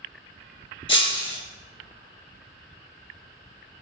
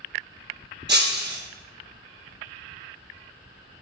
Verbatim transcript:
(no speech)